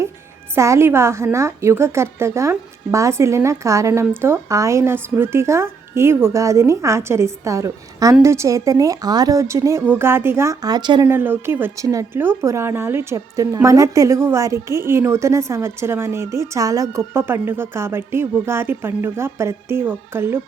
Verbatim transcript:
శాలివాహన యుగకర్తగా బాసిలిన కారణంతో ఆయన స్మృతిగా ఈ ఉగాదిని ఆచరిస్తారు. అందుచేతనే ఆ రోజునే ఉగాదిగా ఆచరణలోకి వచ్చినట్లు పురాణాలు చెప్తున్నారు. మన తెలుగు వారికి ఈ నూతన సంవత్సరం అనేది చాలా గొప్ప పండుగ కాబట్టి ఉగాది పండుగ ప్రతి ఒక్కళ్ళు